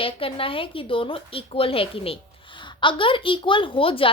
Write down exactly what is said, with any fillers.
Check करना है कि दोनों इक्वल है कि नहीं। अगर इक्वल हो जा